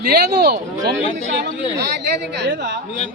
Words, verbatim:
లేదు